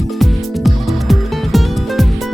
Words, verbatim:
(no speech)